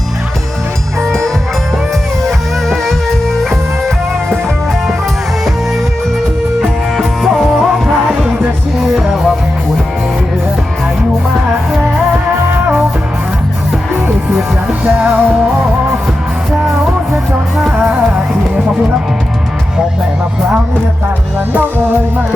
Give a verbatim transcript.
ขอบคุณครับมองแม่มะพร้าวเนี่ยตันและน้องเอ๋ยมา